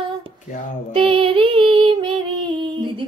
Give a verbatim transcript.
क्या तेरी मेरी